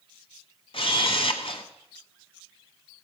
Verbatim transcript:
(no speech)